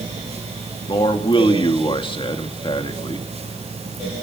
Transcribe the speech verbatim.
Nor will you, I said emphatically.